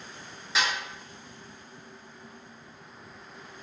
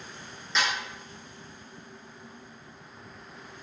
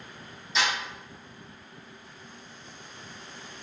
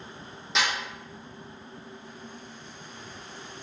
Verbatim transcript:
(no speech)